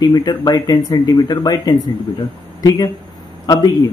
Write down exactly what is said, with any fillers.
Centimetre by ten centimetre by ten centimetre. ठीक है, अब देखिए